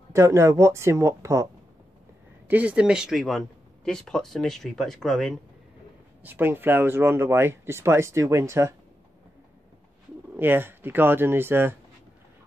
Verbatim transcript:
Don't know what's in what pot. This is the mystery one. This pot's a mystery, but it's growing. The spring flowers are on the way, despite it's still winter. Yeah, the garden is uh,